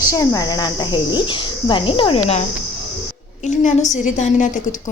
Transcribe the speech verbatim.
Share ಮಾಡೋಣ ಅಂತ ಹೇಳಿ ಬನ್ನಿ ನೋಡೋಣ. ಇಲ್ಲಿ ನಾನು ಸಿರಿಧಾನ್ಯನ ತೆಗೆದುಕೊಂಡು